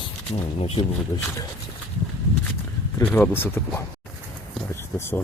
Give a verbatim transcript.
Ну, вночі буде дощик. три градуси тепло. Бачите, сонце.